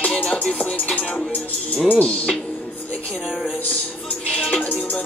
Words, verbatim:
And I'll be flicking her wrist. Ooh. Flicking her wrist.